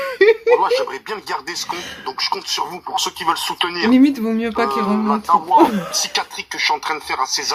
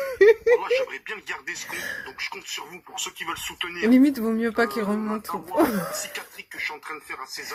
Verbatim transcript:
Moi, j'aimerais bien garder ce compte, donc je compte sur vous pour ceux qui veulent soutenir. Limite, vaut mieux pas qu'ils remontent. La psychiatrique que je suis en train de faire à ces